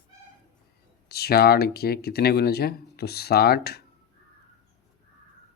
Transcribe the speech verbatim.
चार के कितने गुने है तो साठ